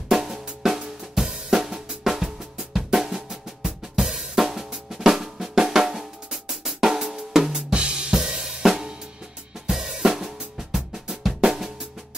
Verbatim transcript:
(no speech)